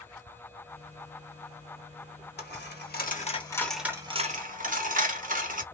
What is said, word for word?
(no speech)